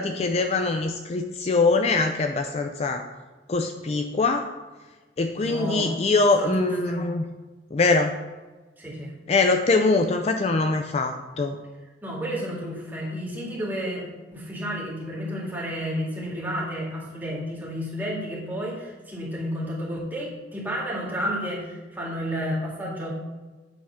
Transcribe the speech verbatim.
ti chiedevano un'iscrizione anche abbastanza cospicua e quindi oh, io, mm, vero? Sì, sì. Eh, l'ho temuto, infatti non l'ho mai fatto. No, quelle sono truffe. I siti dove, ufficiali che ti permettono di fare lezioni private a studenti sono gli studenti che poi si mettono in contatto con te, ti pagano tramite, fanno il passaggio